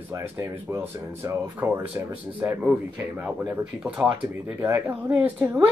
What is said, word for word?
His last name is Wilson, and so, of course, ever since that movie came out, whenever people talk to me, they'd be like, oh, Mister Wilson.